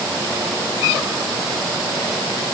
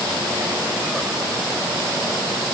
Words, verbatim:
(no speech)